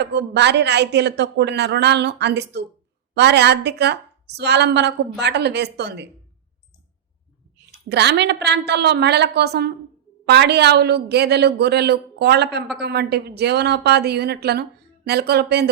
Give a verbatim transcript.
భారీ రాయితీలతో కూడిన రుణాలను అందిస్తూ వారి ఆర్థిక స్వావలంబనకు బాటలు వేస్తోంది. గ్రామీణ ప్రాంతాల్లో మహిళల కోసం పాడి ఆవులు, గేదెలు, గొర్రెలు, కోళ్ల పెంపకం వంటి జీవనోపాధి యూనిట్లను నెలకొల్పేందుకు